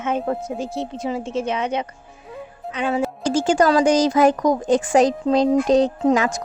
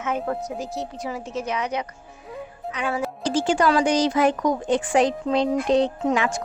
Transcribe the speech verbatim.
ভাই করছে, দেখি পিছনের দিকে যাওয়া যাক। আর আমাদের এদিকে তো আমাদের এই ভাই খুব এক্সাইটমেন্টে নাচ